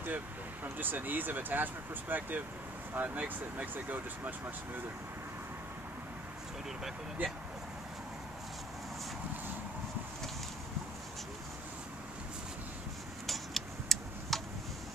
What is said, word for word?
From just an ease of attachment perspective, uh, it makes it makes it go just much much smoother. So I do the back of it? Yeah.